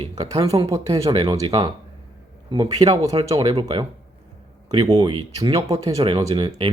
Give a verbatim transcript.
그러니까 탄성 포텐셜 에너지가 한번 P라고 설정을 해볼까요? 그리고 이 중력 포텐셜 에너지는